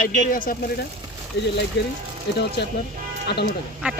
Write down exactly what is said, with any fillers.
Light গাড়ি আছে আপনার, এটা এই যে লাইট গাড়ি, এটা হচ্ছে আপনার আটান্ন টাকা।